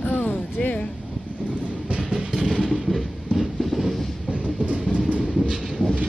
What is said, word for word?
Oh dear.